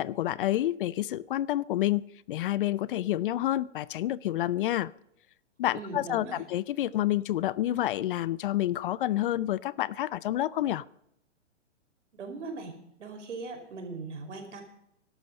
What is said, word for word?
nhận của bạn ấy về cái sự quan tâm của mình để hai bên có thể hiểu nhau hơn và tránh được hiểu lầm nha. Bạn có bao Ừm, giờ đồng cảm ý. thấy cái việc mà mình chủ động như vậy làm cho mình khó gần hơn với các bạn khác ở trong lớp không nhỉ? Đúng á bạn, đôi khi á, mình, à, quan tâm